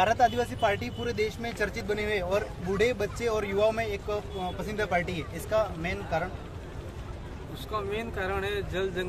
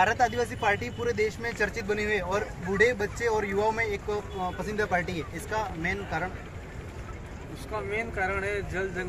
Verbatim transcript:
भारत आदिवासी party पूरे देश में चर्चित बनी हुई है और बूढ़े, बच्चे और युवाओं में एक पसंदीदा पार्टी है। इसका मेन कारण उसका मेन कारण है जल